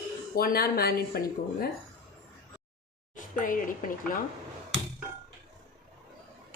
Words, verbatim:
One hour marinate பண்ணிக்கோங்க. Fry ready பண்ணிக்கலாம்.